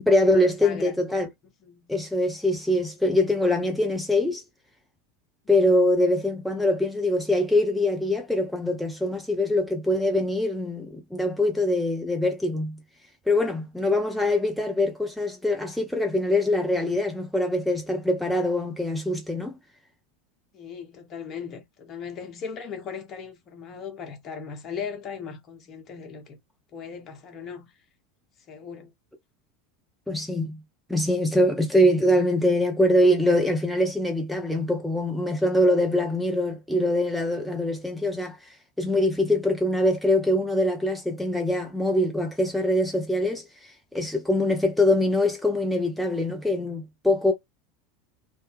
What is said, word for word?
preadolescente Instagram. total. Eso es, sí, sí, es, yo tengo, la mía tiene seis, pero de vez en cuando lo pienso, digo, sí, hay que ir día a día, pero cuando te asomas y ves lo que puede venir, mm, da un poquito de, de vértigo. Pero bueno, no vamos a evitar ver cosas de- así porque al final es la realidad, es mejor a veces estar preparado aunque asuste, ¿no? Sí, totalmente, totalmente. Siempre es mejor estar informado para estar más alerta y más conscientes de lo que puede pasar o no, seguro. Pues sí, así, esto, estoy totalmente de acuerdo y, lo- y al final es inevitable, un poco como mezclando lo de Black Mirror y lo de la, ado- la adolescencia, o sea, es muy difícil porque una vez creo que uno de la clase tenga ya móvil o acceso a redes sociales, es como un efecto dominó, es como inevitable, ¿no? Que en poco